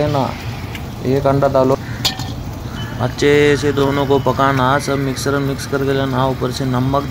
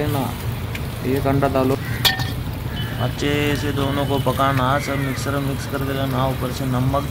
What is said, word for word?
ना एक अंडा डालो, अच्छे से दोनों को पकाना, सब मिक्सर मिक्स करके लेना, ऊपर से नमक